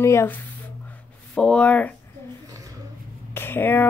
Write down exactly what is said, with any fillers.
We have four Carol.